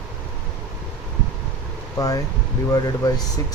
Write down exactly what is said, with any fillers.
pi divided by six